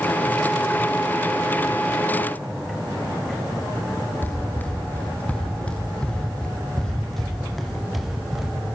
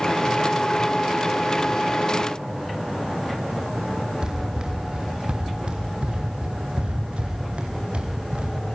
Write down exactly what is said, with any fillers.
(no speech)